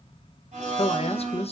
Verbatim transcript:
So I asked Miss